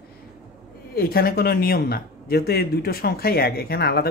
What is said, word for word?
এইখানে কোনো নিয়ম না, যেহেতু এই দুটো সংখ্যাই এক, এখানে আলাদা